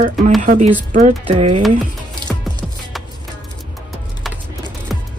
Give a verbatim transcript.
my hubby's birthday.